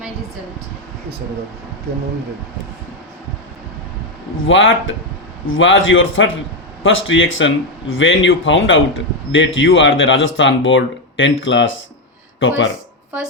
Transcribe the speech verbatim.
My result. What was your first, first reaction when you found out that you are the Rajasthan board tenth class topper? First, first